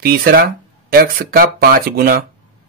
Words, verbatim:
तीसरा x का पांच गुना